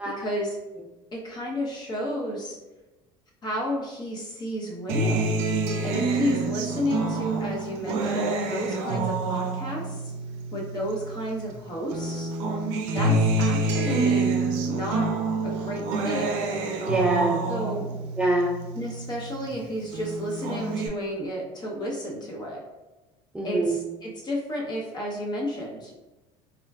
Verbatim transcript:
because it kind of shows how he sees women. And if he's listening to, as you mentioned, those kinds of podcasts with those kinds of hosts, that's actually not a great thing. Yeah. So, yeah. And especially if he's just listening to it to listen to it. It's Mhm. it's different if, as you mentioned,